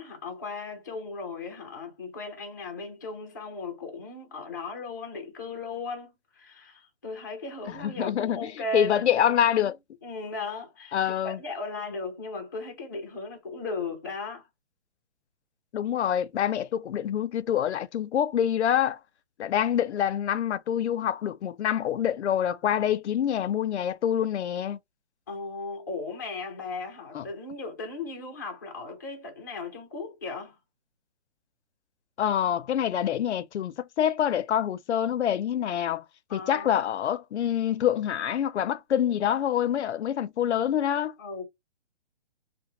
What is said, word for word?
họ qua Trung rồi họ quen anh nào bên Trung xong rồi cũng ở đó luôn, định cư luôn. Tôi thấy cái hướng đó giờ cũng ok Thì vẫn đó. dạy online được. Ừ, đó thì Ờ, vẫn dạy online được, nhưng mà tôi thấy cái định hướng nó cũng được đó. Đúng rồi, ba mẹ tôi cũng định hướng kêu tôi ở lại Trung Quốc đi đó. Đã đang định là năm mà tôi du học được một năm ổn định rồi là qua đây kiếm nhà mua nhà cho tôi luôn nè. Ờ, ủa mà bà họ Ờ, tính dự tính du học là ở cái tỉnh nào Trung Quốc vậy? Ờ, cái này là để nhà trường sắp xếp á, để coi hồ sơ nó về như thế nào. Thì Ờ, chắc là ở ừm, Thượng Hải hoặc là Bắc Kinh gì đó thôi, mấy ở mấy thành phố lớn thôi đó. ừ.